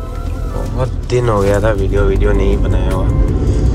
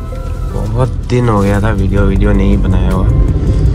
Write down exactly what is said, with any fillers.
बहुत दिन हो गया था वीडियो वीडियो नहीं बनाया हुआ।